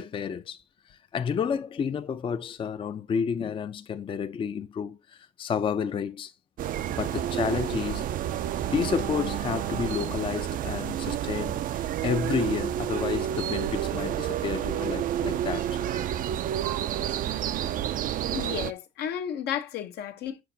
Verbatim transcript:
parents. And you know, like cleanup efforts around breeding islands can directly improve survival rates. But the challenge is these efforts have to be localized and sustained every year, otherwise the benefits might disappear, you know, like like that. Yes, and that's exactly